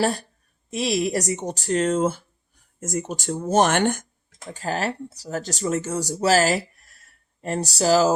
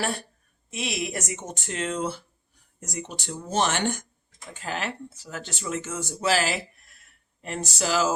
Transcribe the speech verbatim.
E is equal to is equal to one. Okay, so that just really goes away. And so